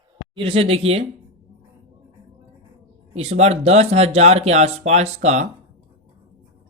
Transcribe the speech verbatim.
फिर से देखिए, इस बार दस हजार के आसपास का